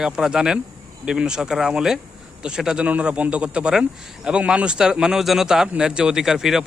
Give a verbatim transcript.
আপনারা জানেন বিভিন্ন সরকারের আমলে, তো সেটার জন্য ওনারা বন্ধ করতে পারেন এবং মানুষ তার মানুষ যেন তার ন্যায্য অধিকার ফিরে